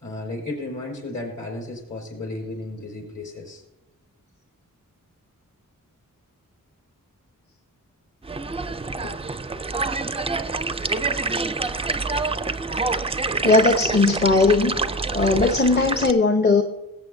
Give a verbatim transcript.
Uh, like it reminds you that balance is possible even in busy places. Yeah, that's inspiring. Uh, but sometimes I wonder